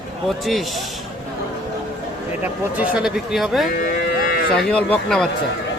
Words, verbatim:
পঁচিশ, এটা পঁচিশ হলে বিক্রি হবে। শাহিওয়াল বকনা বাচ্চা।